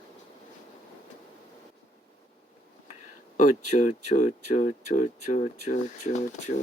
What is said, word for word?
ocho, ocho, ocho, ocho, ocho, ocho, ocho.